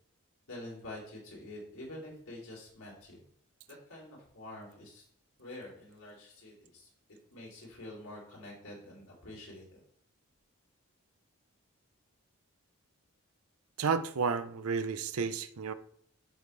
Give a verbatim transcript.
They'll invite you to eat even if they just met you. That kind of warmth is rare in large cities. It makes you feel more connected and appreciated. That warmth really stays in your